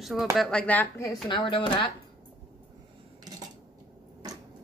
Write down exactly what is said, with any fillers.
Just a little bit like that. Okay, so now we're done with that.